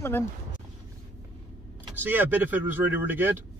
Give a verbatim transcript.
So yeah, Bideford was really, really good.